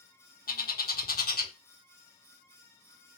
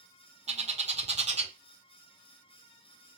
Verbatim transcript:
(no speech)